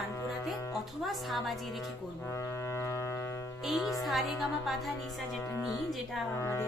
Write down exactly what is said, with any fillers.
তানপুরাতে অথবা সা বাজিয়ে রেখে করব। এই সা রে গা মা পা ধা নি সা যেটা নি যেটা আমাদের